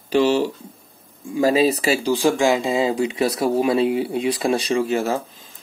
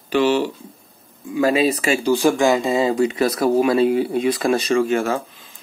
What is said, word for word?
तो मैंने इसका एक दूसरा ब्रांड है वीट ग्रास का, वो मैंने यूज़ करना शुरू किया था।